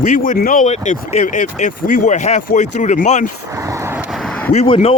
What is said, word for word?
We would know it if, if, if, if we were halfway through the month. We would know